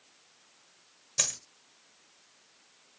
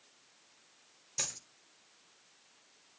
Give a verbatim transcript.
(no speech)